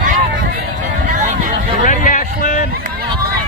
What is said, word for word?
You ready, Ashlyn?